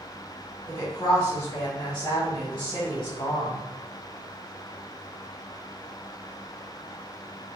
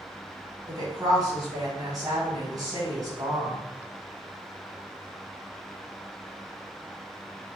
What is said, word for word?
If it crosses Van Ness Avenue, the city is gone.